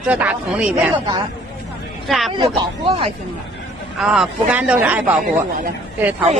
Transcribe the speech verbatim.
这大桶里边，这样不保护还行吧？啊，不干都是爱保护，这是桃。